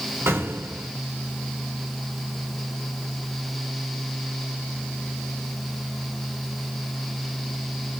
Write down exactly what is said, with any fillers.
(no speech)